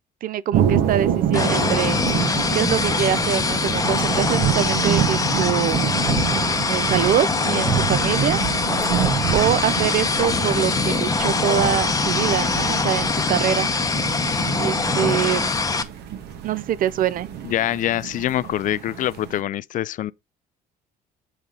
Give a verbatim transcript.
tiene como que esta decisión entre qué es lo que quiere hacer en ese momento, concentrarse totalmente en su en salud y en su familia, o hacer esto por lo que luchó toda su vida, ¿no? O sea, en su carrera. Este, no sé si te suene. Ya, ya, sí, yo me acordé. Creo que la protagonista es un